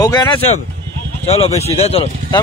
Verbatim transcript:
हो गया ना सब, चलो भाई सीधे चलो।